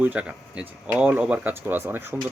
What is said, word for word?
দুই টাকা। এই যে অল ওভার কাজ করা আছে, অনেক সুন্দর